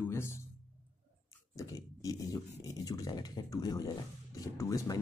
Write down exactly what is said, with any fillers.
to S, देखिए ये जो ये जुट जाएगा, ठीक है, टू ए हो जाएगा, देखिए टू एस माइनस